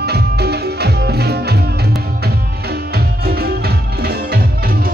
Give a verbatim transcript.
(no speech)